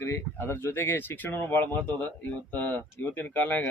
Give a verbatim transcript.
ಆಗ್ತೀರಿ. ಅದ್ರ ಜೊತೆಗೆ ಶಿಕ್ಷಣನೂ ಭಾಳ ಮಹತ್ವದ. ಇವತ್ತು ಇವತ್ತಿನ ಕಾಲನಾಗ